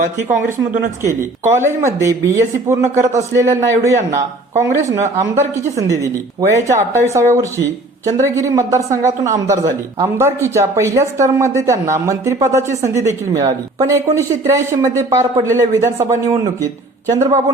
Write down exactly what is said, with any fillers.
ही काँग्रेसमधूनच केली. कॉलेजमध्ये बीएससी पूर्ण करत असलेल्या नायडू यांना काँग्रेसनं आमदारकीची संधी दिली. वयाच्या अठ्ठावीसाव्या वर्षी चंद्रगिरी मतदारसंघातून आमदार झाली. आमदारकीच्या पहिल्याच टर्ममध्ये त्यांना मंत्रिपदाची संधी देखील मिळाली. पण एकोणीसशे त्र्याऐंशी मध्ये पार पडलेल्या विधानसभा निवडणुकीत चंद्रबाबू